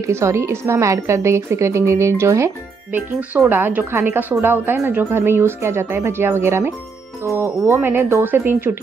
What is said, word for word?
Sorry इसमें हम add कर देंगे एक सीक्रेट इंग्रेडिएंट जो है बेकिंग सोडा, जो खाने का सोडा होता है ना, जो घर में यूज़ किया जाता है भजिया वगैरह में। तो वो मैंने दो से तीन चुटकी